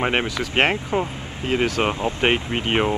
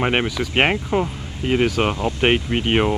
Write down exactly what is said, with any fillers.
My name is Jesper Jankro. Here is an update video